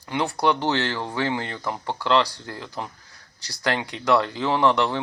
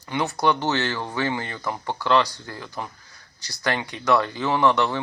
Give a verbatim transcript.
Ну, вкладу я його, вимию, там, покрасю його, там, чистенький, да, його треба вимити.